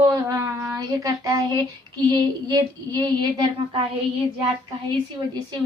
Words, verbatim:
ये करता है कि ये ये ये ये धर्म का है, ये जात का है, इसी वजह से